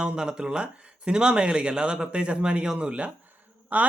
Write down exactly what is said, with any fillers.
തരത്തിലുള്ള സിനിമാ മേഖലയ്ക്ക്, അല്ലാതെ പ്രത്യേകിച്ച് അഭിമാനിക്കാനൊന്നുമില്ല. ആ